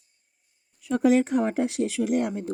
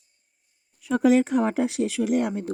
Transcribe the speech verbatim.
সকালের খাওয়াটা শেষ হলে আমি